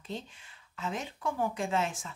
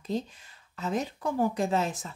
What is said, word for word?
aquí, a ver cómo queda esa